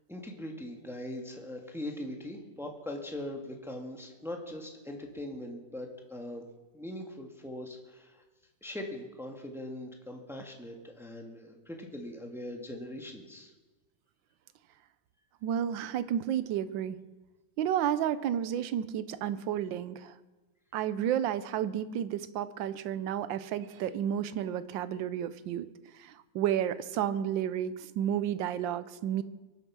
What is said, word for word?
integrity guides uh, creativity, pop culture becomes not just entertainment but a meaningful force shaping confident, compassionate, and uh, critically aware generations. Well, I completely agree. You know, as our conversation keeps unfolding, I realize how deeply this pop culture now affects the emotional vocabulary of youth, where song lyrics, movie dialogues,